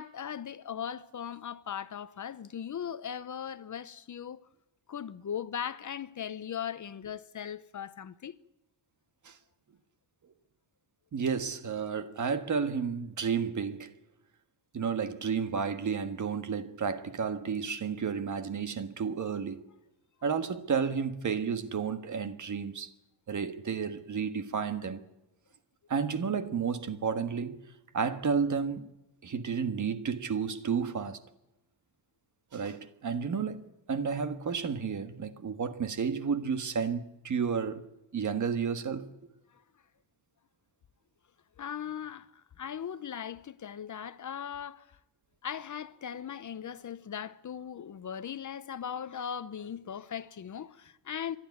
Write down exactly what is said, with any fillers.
Uh, they all form a part of us. Do you ever wish you could go back and tell your younger self uh, something? Yes, uh, I tell him dream big, you know, like dream widely and don't let practicality shrink your imagination too early. I'd also tell him failures don't end dreams, re- they redefine them. And you know, like most importantly, I'd tell them he didn't need to choose too fast, right? And you know, like, and I have a question here, like, what message would you send to your younger yourself? Uh, I would like to tell that uh, I had tell my younger self that to worry less about uh, being perfect, you know, and